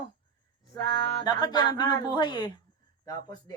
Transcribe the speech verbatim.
Sa dapat yan ang binubuhay eh. Tapos di